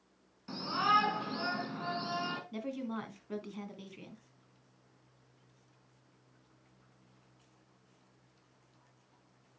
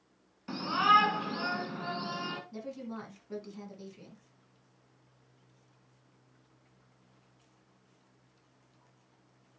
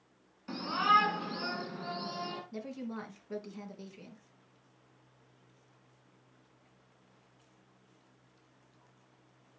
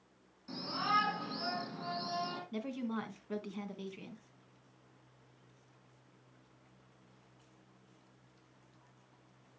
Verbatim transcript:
Never you mind, wrote the hand of Adrian.